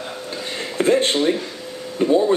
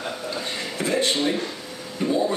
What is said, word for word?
Eventually, the war was